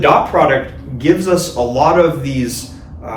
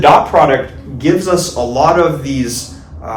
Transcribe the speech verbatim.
Dot product gives us a lot of these